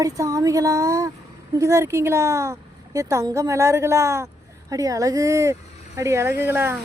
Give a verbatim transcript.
அடி சாமிகளா, இங்கதான் இருக்கீங்களா? ஏ தங்கம் எல்லாருங்களா? அடி அழகு, அடி அழகுகளா?